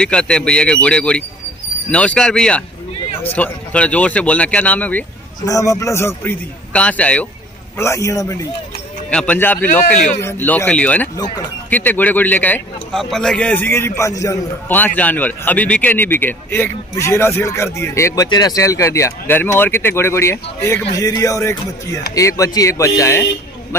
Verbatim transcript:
दिक्कत है भैया के घोड़े घोड़ी। नमस्कार भैया, थो, थोड़ा जोर से बोलना। क्या नाम है भैया? नाम अपना सुखप्रीत। कहाँ से आए हो? यहाँ पंजाब भी लोकल ही हो? लोकल ही हो है ना? लोकल। कितने घोड़े घोड़ी लेके आए? आप लेके आए जी पांच जानवर। पांच जानवर अभी बिके नहीं बिके? एक बछेरा सेल कर दिया। एक बच्चेरा सेल कर दिया। घर में और कितने घोड़े घोड़ी है? एक बछेरी और एक बच्ची है। एक बच्ची एक बच्चा है।